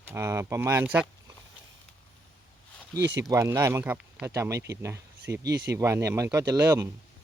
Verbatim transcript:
ประมาณสักยี่สิบวันได้มั้งครับถ้าจำไม่ผิดนะสิบ ยี่สิบวันเนี่ยมันก็จะเริ่ม